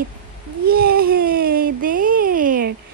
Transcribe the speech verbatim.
Yay! There!